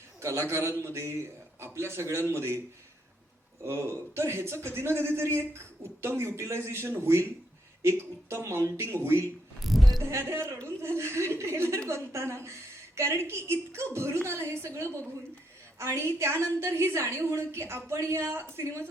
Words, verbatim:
कलाकारांमध्ये, आपल्या सगळ्यांमध्ये. तर ह्याचं कधी ना कधीतरी एक उत्तम युटिलायझेशन होईल, एक उत्तम माउंटिंग होईल. दया दया रडून झालं ट्रेलर बघताना, कारण की इतकं भरून आलं हे सगळं बघून, आणि त्यानंतर ही जाणीव होणं की आपण या सिनेमाचं